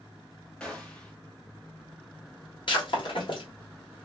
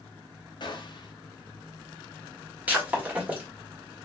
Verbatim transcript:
(no speech)